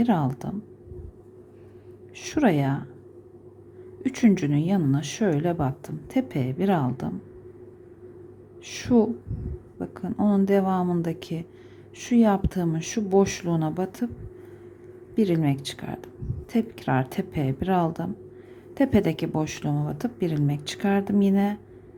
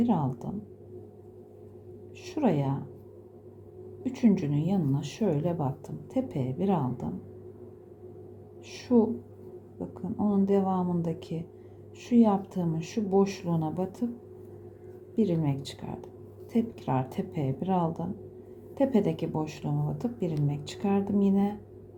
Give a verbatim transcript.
bir aldım. Şuraya üçüncünün yanına şöyle battım. Tepeye bir aldım. Şu bakın onun devamındaki şu yaptığımın şu boşluğuna batıp bir ilmek çıkardım. Tekrar tepeye bir aldım. Tepedeki boşluğuma batıp bir ilmek çıkardım yine